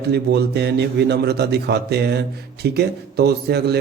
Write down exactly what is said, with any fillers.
बोलते हैं, विनम्रता दिखाते हैं, ठीक है, तो उससे अगले